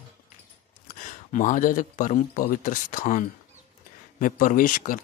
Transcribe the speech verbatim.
महायाजक परम पवित्र स्थान में प्रवेश कर